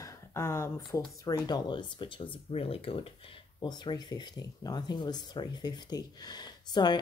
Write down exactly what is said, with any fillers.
um, for three dollars, which was really good, or three fifty. No, I think it was three fifty. So